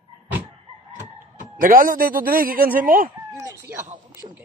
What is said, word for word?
Nagalo dito dili gikan sa mo? Dili siya ha option kay.